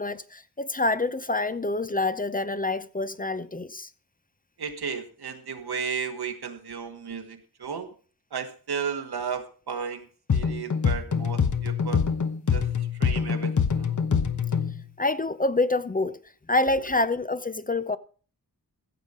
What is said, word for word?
much, it's harder to find those larger than a life personalities. It is, and the way we consume music too. I still love buying C Ds, but most people just stream everything now. I do a bit of both. I like having a physical copy